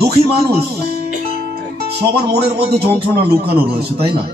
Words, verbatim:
দুঃখী মানুষ সবার মনের মধ্যে যন্ত্রণা লুকানো রয়েছে, তাই না?